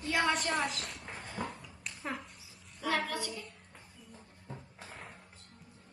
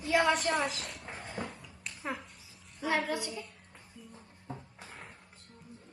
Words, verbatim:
Yavaş yavaş. Heh. Bunlar biraz çekin.